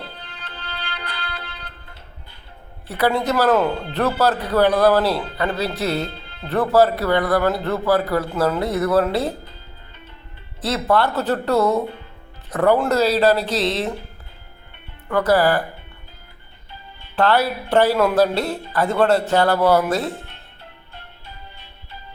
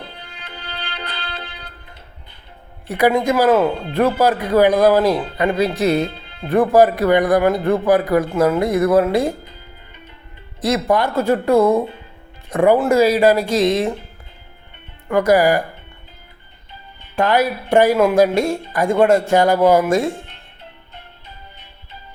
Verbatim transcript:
ఇక్కడి నుంచి మనం జూ పార్క్కి వెళదామని అనిపించి జూ పార్క్కి వెళదామని జూ పార్క్కి వెళ్తున్నామండి. ఇదిగోండి ఈ పార్కు చుట్టూ రౌండ్ వేయడానికి ఒక టాయ్ ట్రైన్ ఉందండి, అది కూడా చాలా బాగుంది.